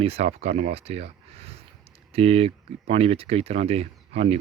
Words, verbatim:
ਪਾਣੀ ਸਾਫ਼ ਕਰਨ ਵਾਸਤੇ ਆ। ਤੇ ਪਾਣੀ ਵਿੱਚ ਕਈ ਤਰ੍ਹਾਂ ਦੇ ਹਾਨੀ